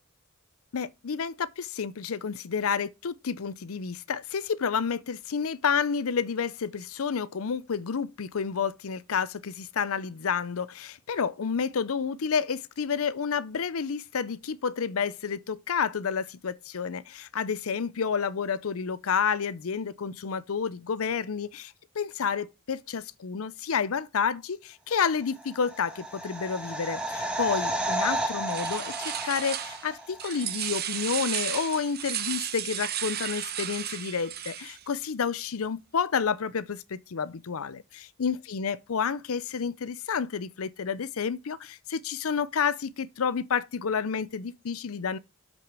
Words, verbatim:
Beh, diventa più semplice considerare tutti i punti di vista se si prova a mettersi nei panni delle diverse persone o comunque gruppi coinvolti nel caso che si sta analizzando. Però un metodo utile è scrivere una breve lista di chi potrebbe essere toccato dalla situazione, ad esempio lavoratori locali, aziende, consumatori, governi, e pensare per ciascuno sia ai vantaggi che alle difficoltà che potrebbero vivere. Poi un altro modo è cercare articoli di opinione o interviste che raccontano esperienze dirette, così da uscire un po' dalla propria prospettiva abituale. Infine, può anche essere interessante riflettere, ad esempio, se ci sono casi che trovi particolarmente difficili da